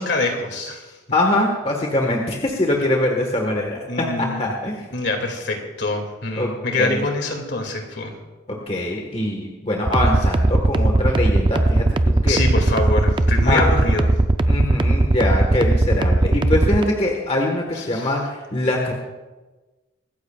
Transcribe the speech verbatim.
cadejos. Ajá, básicamente, si lo quieres ver de esa manera. Mm, ya, perfecto. Mm, me quedaré con Ok, eso entonces, pues. ok, y bueno, avanzando con otra leyenda, fíjate tú Sí, por que, favor. Estoy muy ah, aburrido. ujú, ya, qué miserable. Y pues fíjate que hay una que se llama la